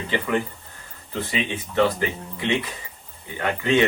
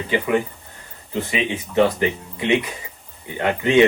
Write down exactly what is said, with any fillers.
carefully to see if does the click agree